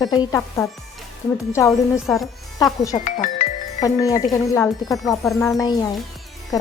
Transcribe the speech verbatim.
तिखटही टाकतात, तुम्ही तुमच्या आवडीनुसार टाकू शकता, पण मी या ठिकाणी लाल तिखट वापरणार नाही आहे.